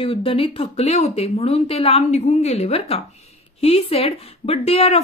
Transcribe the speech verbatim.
युद्धाने थकले होते म्हणून ते लांब निघून गेले बरं का. He said but they are